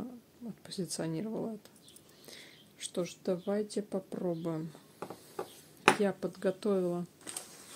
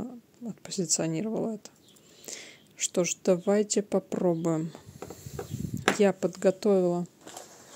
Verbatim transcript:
отпозиционировала это. Что ж, давайте попробуем. Я подготовила